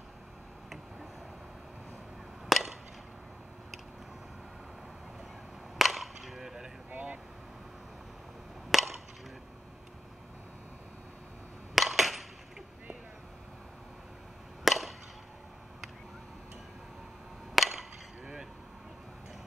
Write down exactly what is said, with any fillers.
Good, I hit the ball. Good. Good.